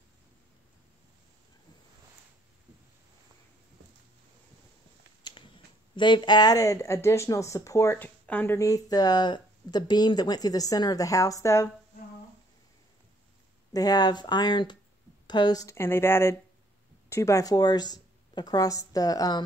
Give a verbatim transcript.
They've added additional support underneath the the beam that went through the center of the house, though. Uh-huh. They have iron post, and they've added two by fours across the um,